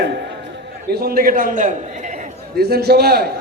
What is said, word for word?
পেছন দিকে টান দেন। দিয়েছেন সবাই?